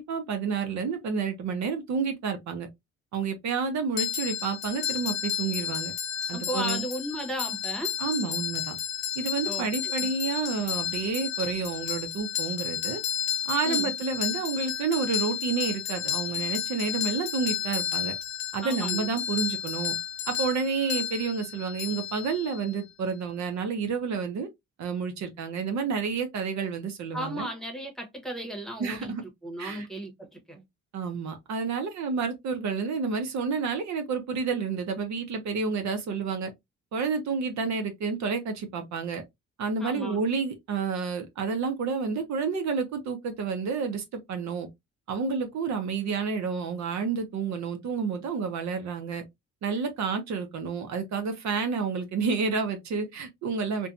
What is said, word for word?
கண்டிப்பா பதினாறுலேருந்து பதினெட்டு மணி நேரம் தூங்கிட்டு தான் இருப்பாங்க. அவங்க எப்பயாவது தான் முழிச்சு இப்டி பார்ப்பாங்க. திரும்ப அப்டியே தூங்கிருவாங்க. அந்த அப்போ ஒரு அது உண்மதான் அப்ப. ஆமா உண்மதான். இது வந்து ஓ! சரி. படிப்படியா அப்டியே குறையும் அவங்களோட தூக்கங்கிறது. ம். ஆரம்பத்தில வந்து அவங்களுக்குன்னு ஒரு ரொட்டீனே இருக்காது. அவங்க நெனைச்ச நேரமெல்லாம் தூங்கிட்டு தான் இருப்பாங்க. அத நம்ப ஆமாங்க. தான் புரிஞ்சுக்கணும். அப்போ உடனே பெரியவங்க சொல்லுவாங்க, இவங்க பகல்ல வந்து பொறந்தவங்க. அதனால இரவுல வந்து அ முழிச்சிருக்காங்க. இந்த மாரி நெறைய கதைகள் வந்து சொல்லுவாங்க. ஆமா. நெறைய கட்டுக்கதைகள்லாம் ஓடிட்டு இருக்கும். நானும் கேள்விப்பட்டுருக்கேன். ஆமா. அதனால மருத்துவர்கள் வந்து இந்த மாரி சொன்னனால எனக்கு ஒரு புரிதல் இருந்தது. அப்ப வீட்ல பெரியவங்க ஏதாவது சொல்லுவாங்க. குழந்தை தூங்கிட்டு தானே இருக்குன்னு தொலைக்காட்சி பார்ப்பாங்க. அந்த மாரி ஆமா. ஒளி அ அதெல்லாம் கூட வந்து குழந்தைகளுக்கும் தூக்கத்த வந்து டிஸ்டர்ப் பண்ணும். அவங்களுக்கும் ஒரு அமைதியான இடம். அவங்க ஆழ்ந்து தூங்கணும். தூங்கும்போது அவங்க வளர்றாங்க. நல்ல காற்று இருக்கணும். அதுக்காக ஃபேன் அவங்களுக்கு நேரா வச்சு தூங்கலாம் விட்